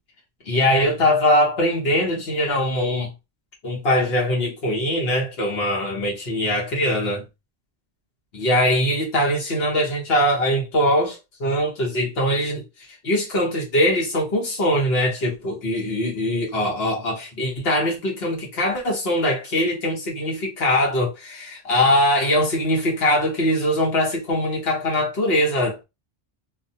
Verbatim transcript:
E aí eu tava aprendendo, tinha um, um, um pajé Runicuim, né? Que é uma, uma etnia acriana. E aí ele tava ensinando a gente a, a entoar os cantos. Então eles. E os cantos deles são com sons, né? Tipo, e, e, e, ó, ó, ó. E ele tava me explicando que cada som daquele tem um significado. Ah, e é um significado que eles usam para se comunicar com a natureza.